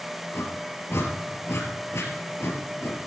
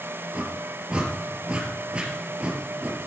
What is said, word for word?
(no speech)